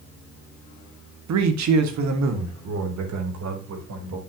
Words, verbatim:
Three cheers for the moon, roared the gun club with one voice.